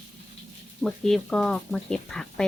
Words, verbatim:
เมื่อกี้ก็มาเก็บผักไป